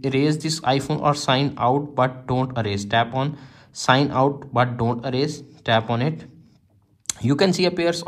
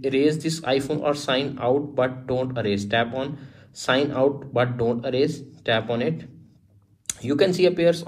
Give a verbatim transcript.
erase this iPhone or sign out but don't erase. Tap on sign out but don't erase, tap on it. You can see appears